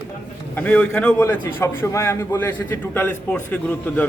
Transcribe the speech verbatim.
আমি ওইখানেও বলেছি, সবসময় আমি বলে এসেছি টোটাল স্পোর্টসকে গুরুত্ব দেওয়ার